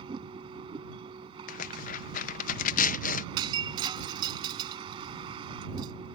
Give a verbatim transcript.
(no speech)